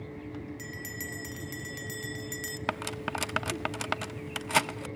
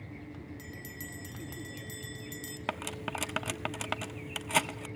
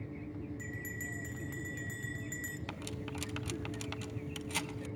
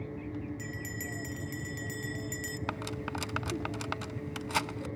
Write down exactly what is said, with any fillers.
(no speech)